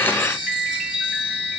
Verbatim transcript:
(no speech)